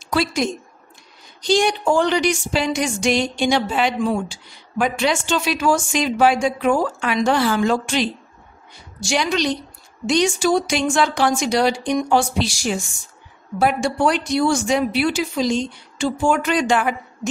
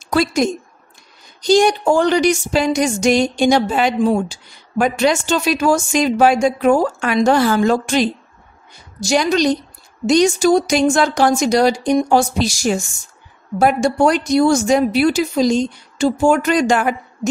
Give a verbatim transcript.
quickly. He had already spent his day in a bad mood, but rest of it was saved by the crow and the hemlock tree. Generally, these two things are considered inauspicious, but the poet used them beautifully to portray that